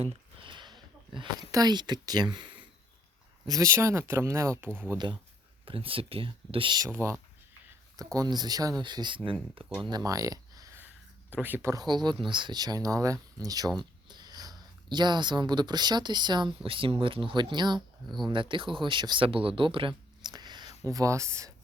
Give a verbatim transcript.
Та й таке. Звичайна травнева погода. В принципі, дощова. Такого незвичайного щось не, такого немає. Трохи прохолодно, звичайно, але нічого. Я з вами буду прощатися. Усім мирного дня. Головне тихого, щоб все було добре у вас.